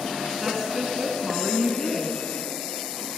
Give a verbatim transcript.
That's just what Molly you did.